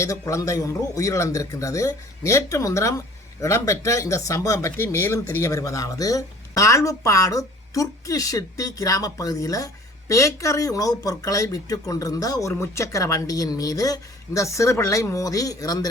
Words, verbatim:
வயது குழந்தை ஒன்று உயிரிழந்திருக்கின்றது. நேற்று முன்தினம் இடம்பெற்ற இந்த சம்பவம் பற்றி மேலும் தெரிய வருவதாவது, தாழ்வுப்பாடு துர்க்கி ஷெட்டி கிராம பகுதியில் பேக்கரி உணவுப் பொருட்களை விற்று கொண்டிருந்த ஒரு முச்சக்கர வண்டியின் மீது இந்த சிறுபிள்ளை மோதி இறந்து